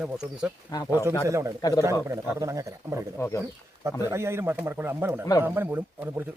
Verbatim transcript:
Post office post office എല്ലാം ഉണ്ടായിരുന്നു. പത്ത് അയ്യായിരം വട്ടം മടക്കുള്ള അമ്പലം ഉണ്ട്. അമ്പലം പോലും അവിടെ പൊളിച്ച്